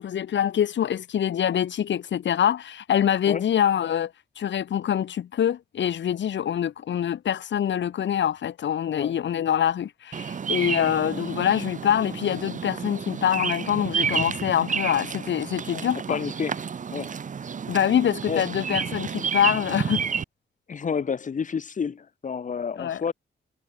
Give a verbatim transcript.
posé plein de questions. Est-ce qu'il est diabétique, et cetera. Elle m'avait oui. dit, hein, euh, tu réponds comme tu peux. Et je lui ai dit, je, on ne, on ne, personne ne le connaît en fait. On est, on est dans la rue. Et euh, donc voilà, je lui parle. Et puis il y a d'autres personnes qui me parlent en même temps. Donc j'ai commencé un peu à... C'était, c'était dur. Quoi. Ouais. Bah oui, parce que ouais. tu as deux personnes qui te parlent. Ouais, bah c'est difficile. Genre, euh, en ouais. soi,